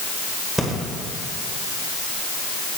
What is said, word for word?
(no speech)